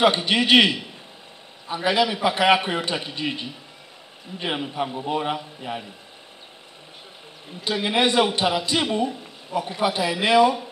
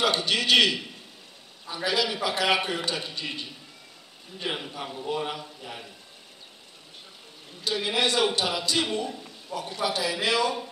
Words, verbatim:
wa kijiji, angalia mipaka yako yote ya kijiji, nje na mipango bora ya ardhi. Mtengeneze utaratibu wa kupata eneo